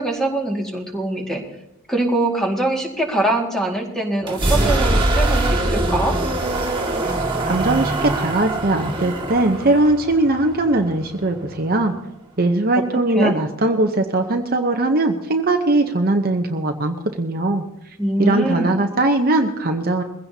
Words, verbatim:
을 써보는 게 좀 도움이 돼. 그리고 감정이 쉽게 가라앉지 않을 때는 어떤 부분이 시작할 수 있을까? 감정이 쉽게 가라앉지 않을 땐 새로운 취미나 환경변화를 시도해 보세요. 예술 활동이나 어떻게? 낯선 곳에서 산책을 하면 생각이 전환되는 경우가 많거든요. 이런 변화가 음. 쌓이면 감정을